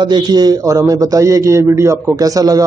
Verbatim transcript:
देखिए और हमें बताइए कि ये वीडियो आपको कैसा लगा।